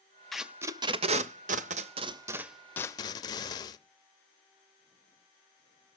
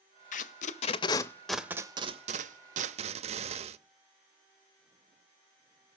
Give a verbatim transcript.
(no speech)